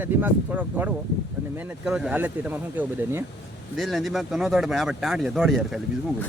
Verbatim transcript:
દિમાગ થોડોક દોડવો અને મહેનત કરો છો હાલેથી તમારે શું કેવું બધા ને દિલ ને દિમાગ તો ન દોડે પણ આપણે ટાંટીએ દોડીએ ખાલી બીજું શું